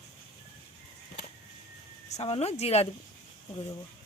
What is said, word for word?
সামান্য জিরা গুঁড়ো দেবো।